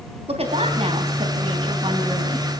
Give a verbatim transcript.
Look at that now, said the Major, wondering.